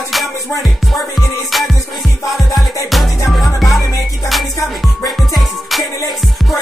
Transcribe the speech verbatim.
Diamonds running, swerving in the expansion, squeeze, keep falling down like they bungee jumping on the bottom, man, keep the honeys coming, repping Texas, ten Alexis,